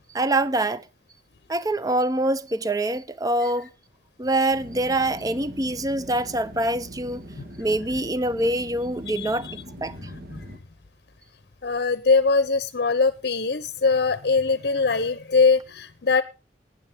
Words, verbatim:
I love that. I can almost picture it. Oh, where there are any pieces that surprised you, maybe in a way you did not expect. Uh, there was a smaller piece, uh, a little life there that